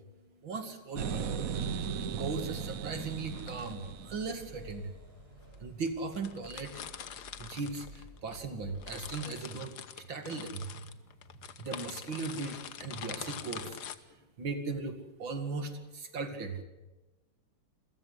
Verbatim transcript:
Once slowly, owls are surprisingly calm, unless threatened, and they often tolerate jeeps passing by as long as you don't startle them. Their muscular build and glossy coats make them look almost sculpted.